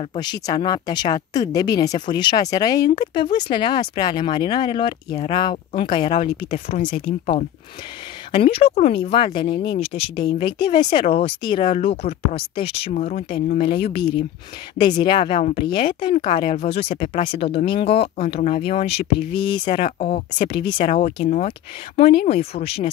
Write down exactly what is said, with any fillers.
Pășița noaptea și atât de bine se furișaseră ei, încât pe vâslele aspre ale marinarilor erau, încă erau lipite frunze din pomi. În mijlocul unui val de neliniște și de invective se rostiră lucruri prostești și mărunte în numele iubirii. Desiree avea un prieten care îl văzuse pe Placido Domingo într-un avion și priviseră o, se priviseră ochi în ochi. Moinei nu-i fu rușine